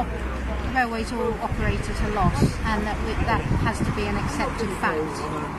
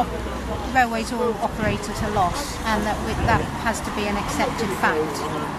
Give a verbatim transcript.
Railways are all operate at a loss, and that, that has to be an accepted fact.